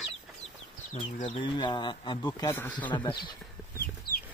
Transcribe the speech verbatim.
Vous avez eu un, un beau cadre sur la bâche.